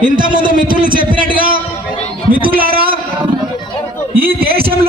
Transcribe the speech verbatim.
ఇంతకుముందు మిత్రులు చెప్పినట్టుగా మిత్రులారా ఈ దేశంలో